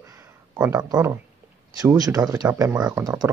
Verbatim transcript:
kontraktor suhu sudah tercapai, maka kontraktor